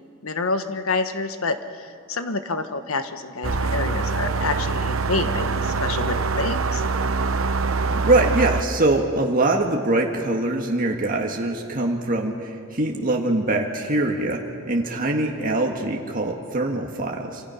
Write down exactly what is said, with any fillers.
minerals in your geysers, but some of the chemical patches and geyser areas are actually made by these special living things. Right, yeah. So a lot of the bright colors in your geysers come from heat-loving bacteria and tiny algae called thermophiles.